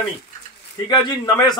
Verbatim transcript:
ठीक है जी। नवे